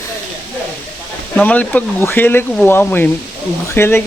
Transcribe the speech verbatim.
നമ്മളിപ്പോൾ ഗുഹയിലേക്ക് പോകാൻ പോയി. ഗുഹയിലേക്ക്